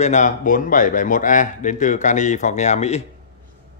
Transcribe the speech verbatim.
vê en bốn bảy bảy mốt A đến từ Cani, Fornia, Mỹ.